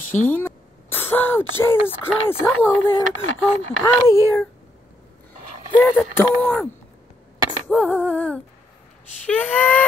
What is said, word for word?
machine? Oh, Jesus Christ, hello there. I'm out of here. There's a dorm. Uh, shit.